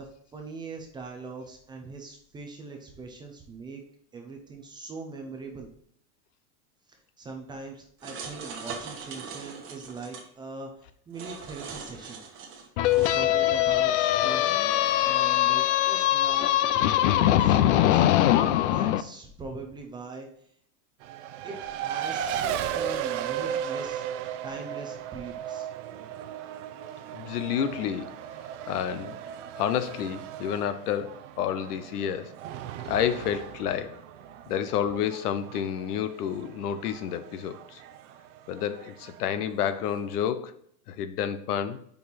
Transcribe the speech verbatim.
the funniest dialogues, and his facial expressions make everything so memorable. Sometimes I think watching Shinchan is like a mini therapy session. You forget about stress and uh, just laugh and relax. That's probably why it has such a limitless, timeless beats. Absolutely. And honestly, even after all these years, I felt like there is always something new to notice in the episodes. Whether it's a tiny background joke, a hidden pun,